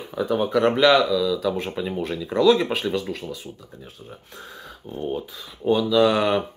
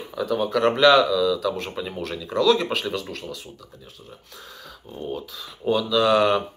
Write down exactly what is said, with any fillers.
этого корабля, там уже по нему уже некрологи пошли, воздушного судна, конечно же. Вот. Он